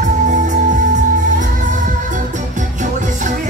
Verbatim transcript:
(no speech)